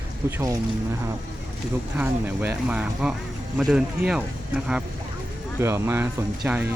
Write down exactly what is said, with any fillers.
ผู้ชมนะครับทุกท่านเนี่ยแวะมาก็มาเดินเที่ยวนะครับเผื่อมาสนใจ